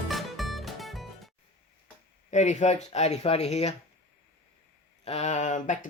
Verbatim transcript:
Howdy folks, Artie Fuddy here. Um, back to